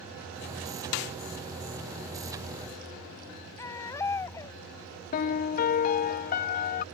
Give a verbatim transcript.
(no speech)